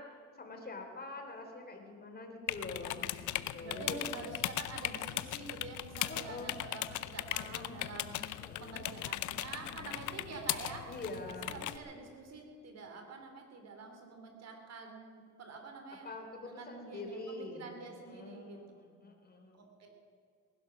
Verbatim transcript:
sama siapa, narasinya kayak gimana gitu loh. Berarti Oke. harusnya kan ada diskusi gitu ya, misalnya Heeh. ada yang tidak paham dalam pengerjaannya, kan namanya tim ya Kak ya, Iya. harusnya ada diskusi, tidak apa namanya, tidak langsung memecahkan per apa namanya, Apa dengan keputusan dia sendiri. pemikiran dia sendiri Mhm gitu. mhm. Oke.